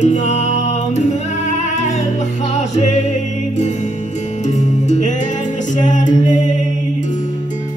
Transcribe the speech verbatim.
نعمل حزين يا نساني